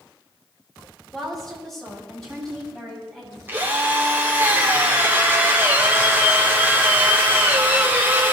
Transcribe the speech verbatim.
Wallace took the sword and turned to meet Murray with Agnes.